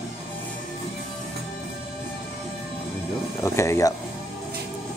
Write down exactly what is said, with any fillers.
Okay, yep.